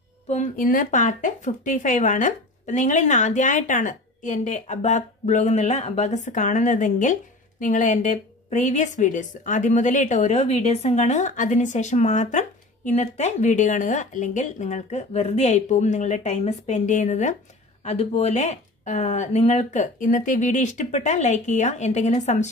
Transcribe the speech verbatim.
അപ്പം ഇന്ന് part fifty five ആണ്. അപ്പം നിങ്ങൾ ഇന്ന് ആദ്യമായിട്ടാണ് എൻ്റെ അബാക് ബ്ലോഗ് എന്നുള്ള അബാകസ് കാണുന്നതെങ്കിൽ നിങ്ങൾ എൻ്റെ പ്രീവിയസ് വീഡിയോസ് ആദ്യം മുതലേ ഇട്ട ഓരോ വീഡിയോസും കാണുക. അതിനുശേഷം മാത്രം ഇന്നത്തെ വീഡിയോ കാണുക. അല്ലെങ്കിൽ നിങ്ങൾക്ക് വെറുതെ ആയിപ്പോവും നിങ്ങളുടെ ടൈം സ്പെൻഡ് ചെയ്യുന്നത്. അതുപോലെ നിങ്ങൾക്ക് ഇന്നത്തെ വീഡിയോ ഇഷ്ടപ്പെട്ടാൽ ലൈക്ക് ചെയ്യുക. എന്തെങ്കിലും സംശയം